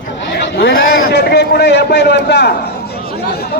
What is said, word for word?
विनायक शेटके कुठे या पैलवानचा